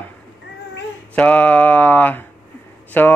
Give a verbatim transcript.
So so